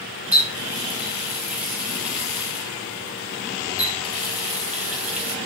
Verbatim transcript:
(no speech)